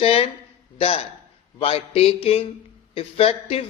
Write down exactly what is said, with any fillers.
understand that by taking effective